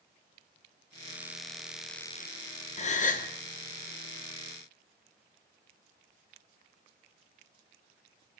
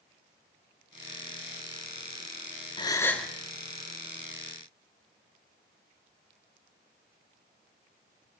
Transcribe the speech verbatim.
(no speech)